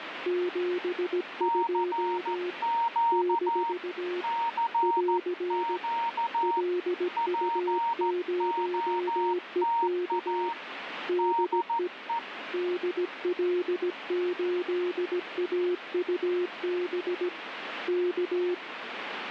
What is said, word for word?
(no speech)